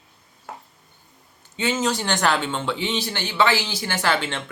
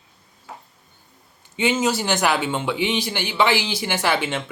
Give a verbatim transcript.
Yun yung sinasabi mong, yun yung sinasabi, baka yun yung sinasabi ng